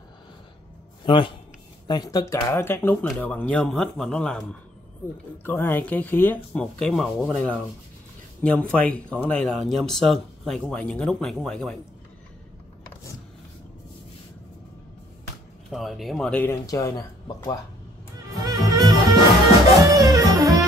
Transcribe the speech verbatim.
Rồi đây, tất cả các nút này đều bằng nhôm hết và nó làm có hai cái khía, một cái màu ở đây là nhôm phay, còn ở đây là nhôm sơn. Đây cũng vậy, những cái nút này cũng vậy các bạn. Rồi đĩa em đi đang chơi nè, bật qua.